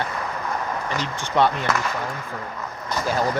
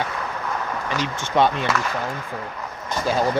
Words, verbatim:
and he just bought me a new phone for just the hell of it.